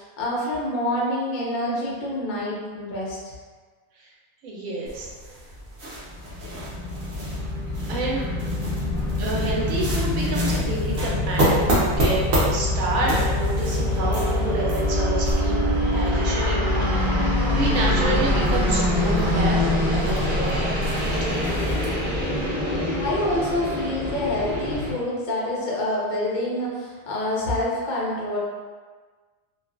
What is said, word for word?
uh, from morning energy to night rest. Yes. And uh, healthy food becomes a daily companion. If we start noticing how food affects our sleep, digestion, and mood, we naturally become more careful about it. I also feel the healthy foods that is uh, building uh, self control.